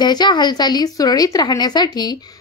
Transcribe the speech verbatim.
त्याच्या हालचाली सुरळीत राहण्यासाठी